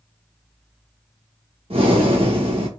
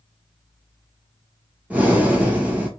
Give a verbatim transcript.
(no speech)